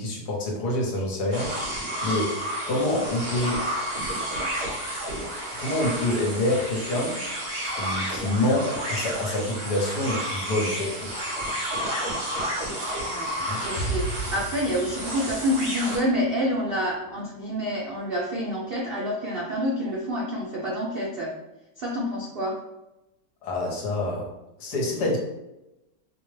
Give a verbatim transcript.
qui supporte ces projets, ça j'en sais rien. Mais comment on peut, comment on peut aider quelqu'un qui ment à sa, à sa population et qui vole cette chose? Après, il y a aussi beaucoup de personnes qui disent ouais, mais elle, on l'a, entre guillemets, on lui a fait une enquête, alors qu'il y en a plein d'autres qui le font à qui on ne fait pas d'enquête. Ça, t'en penses quoi? Ah, ça, c'est, c'est-à-dire.